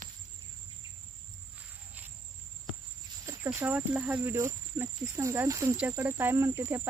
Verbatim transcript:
तर कसा वाटला हा व्हिडिओ नक्की सांगा. तुमच्याकडे काय म्हणते ते